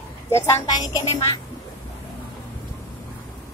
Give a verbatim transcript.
Jangan santai kene, Mak.